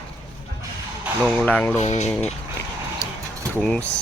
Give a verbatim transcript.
ลงลังลงถุง